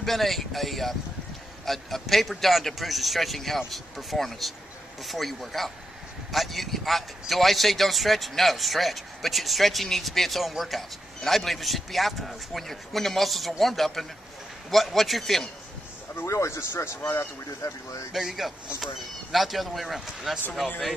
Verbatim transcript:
Been a a, a a paper done to prove that stretching helps performance before you work out. I, you, I, do I say don't stretch? No, stretch. But you, stretching needs to be its own workouts, and I believe it should be afterwards when you when the muscles are warmed up. And what what's your feeling? I mean, we always just stretch right after we did heavy legs. There you go. Not the other way around. And that's the way.